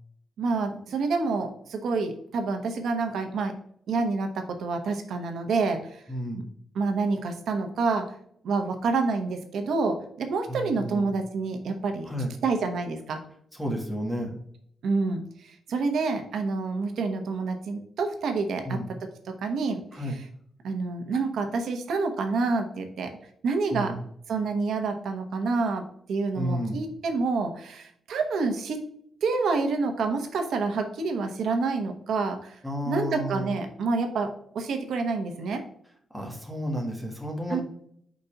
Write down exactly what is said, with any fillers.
まあ、それでもすごい多分私がなんか、まあ、嫌になったことは確かなので、うん。まあ、何かしたのかはわからないんですけど、で、もう一人のなるほど。友達にやっぱりはい。聞きたいじゃないですか。そうですよね。うん。それで、あの、もう一人の友達とふたりで会っうん。た時とかに、はい。あの、「なんか私したのかな？」って言って、「何がうん。そんなに嫌だったのかな？」っていうのうん。も聞いても、多分知ってはいるのか、もしかしたらはっきりは知らないのか、あなんだかあ。ね、まあ、やっぱ教えてくれないんですね。あ、そうなんですね。そのともうん。